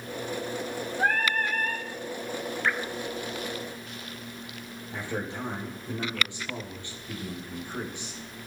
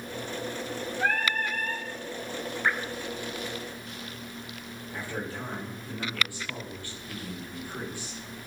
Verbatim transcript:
After a time, the number of his followers began to increase.